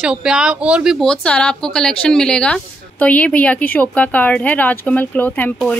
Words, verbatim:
Shop पे और भी बहुत सारा आपको कलेक्शन मिलेगा। तो ये भैया की शॉप का कार्ड है, राजकमल क्लॉथ एम्पोरियम।